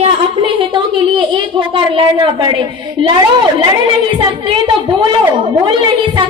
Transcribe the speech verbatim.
अपने हितों के लिए एक होकर लड़ना पड़े। लड़ो, लड़ नहीं सकते तो बोलो, बोल नहीं सकते